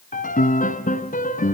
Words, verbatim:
(no speech)